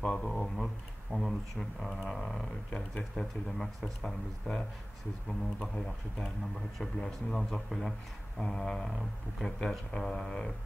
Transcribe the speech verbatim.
istifadə olunur. Onun üçün ə, gələcəkdə əldə məqsədlərimizdə siz bunu daha yaxşı dərindən başa düşə bilərsiniz. Ancaq belə ə, bu qədər ə,